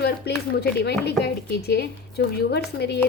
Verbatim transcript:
Viewer please मुझे divinely guide कीजिए। जो व्यूअर्स मेरी ये